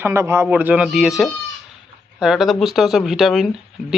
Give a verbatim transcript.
ঠান্ডা ভাব ওর জন্য দিয়েছে। আর এটাতে বুঝতে পারছো ভিটামিন ডি